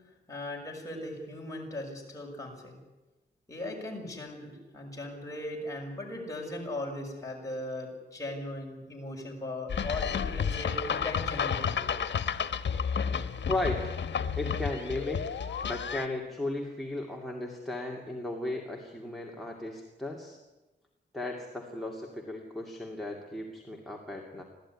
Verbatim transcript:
and that's where the human touch still comes in. A I can gen- uh, generate, and but it doesn't always have the genuine emotion for, or you can say intellectual emotion. Right, it can mimic, but can it truly feel or understand in the way a human artist does? That's the philosophical question that keeps me up at night.